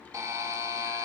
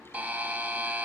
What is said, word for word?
(no speech)